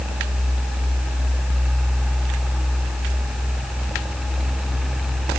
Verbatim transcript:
(no speech)